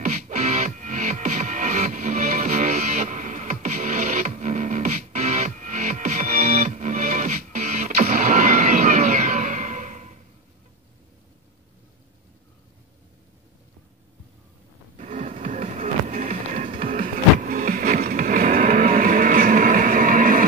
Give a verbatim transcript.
(no speech)